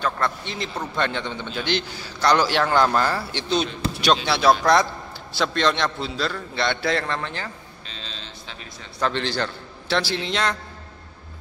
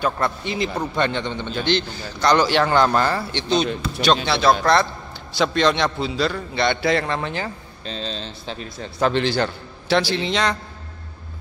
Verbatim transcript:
coklat. Ini perubahannya teman-teman. Jadi kalau yang lama itu joknya coklat, spionnya bundar, nggak ada yang namanya stabilizer. Stabilizer. Dan sininya